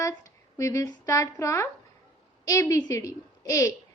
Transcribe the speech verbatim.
First, we will start from A B C D. A.